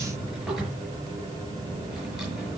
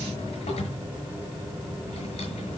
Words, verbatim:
(no speech)